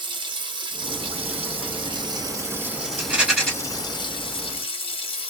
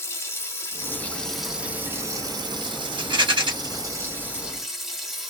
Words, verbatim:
(no speech)